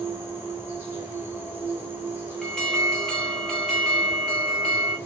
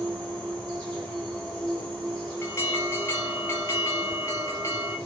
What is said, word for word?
(no speech)